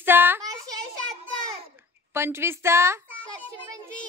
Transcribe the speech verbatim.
सा पंचवीसचा